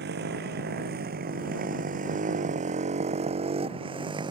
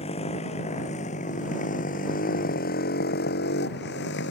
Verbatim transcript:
(no speech)